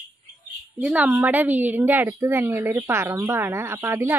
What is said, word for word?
ഇത് നമ്മുടെ വീടിൻ്റെ അടുത്ത് തന്നെയുള്ളൊരു പറമ്പാണ്. അപ്പോൾ അതിൽ